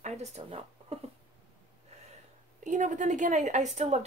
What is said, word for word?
I just don't know. You know, but then again, I, I still love